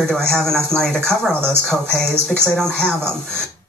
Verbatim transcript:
Do I have enough money to cover all those co-pays? Because I don't have them.